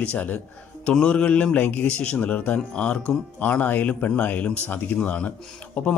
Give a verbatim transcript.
ാൽ തൊണ്ണൂറുകളിലും ലൈംഗിക ശേഷി നിലനിർത്താൻ ആർക്കും ആണായാലും പെണ്ണായാലും സാധിക്കുന്നതാണ്. ഒപ്പം